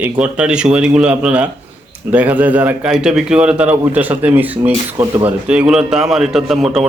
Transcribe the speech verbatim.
এই গড়টারি সুপারিগুলো আপনারা দেখা যায় যারা কাইটা বিক্রি করে তারা ওইটার সাথে মিক্স মিক্স করতে পারে। তো এগুলোর দাম আর এটার দাম মোটামুটি